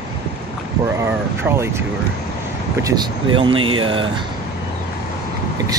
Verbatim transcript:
for our trolley tour, which is the only uh,